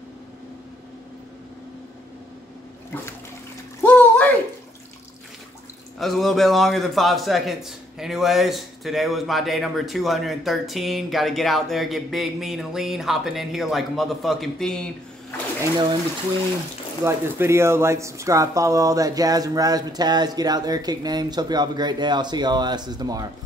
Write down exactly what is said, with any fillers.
Woo-wee! That was a little bit longer than five seconds. Anyways, today was my day number two hundred thirteen. Got to get out there, get big, mean, and lean. Hopping in here like a motherfucking fiend. Ain't no in between. If you like this video, like, subscribe, follow all that jazz and razzmatazz. Get out there, kick names. Hope you all have a great day. I'll see y'all asses tomorrow.